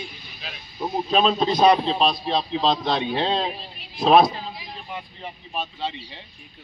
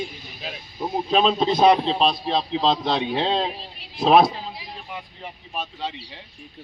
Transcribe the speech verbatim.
तो मुख्यमंत्री साहब के पास भी आपकी बात जारी है, स्वास्थ्य मंत्री के पास भी आपकी बात जारी है।